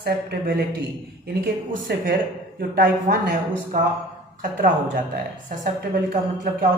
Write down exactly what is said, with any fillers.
Susceptibility, यानी कि उससे फिर जो टाइप वन है उसका खतरा हो जाता है। ससेप्टेबल का मतलब क्या